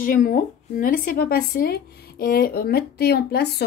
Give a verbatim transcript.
Gémeaux, ne laissez pas passer et mettez en place